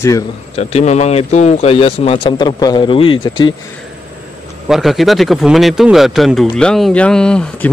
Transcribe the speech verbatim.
Jadi memang itu kayak semacam terbaharui. Jadi warga kita di Kebumen itu nggak ada ndulang yang gimana